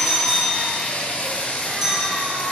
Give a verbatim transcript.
(no speech)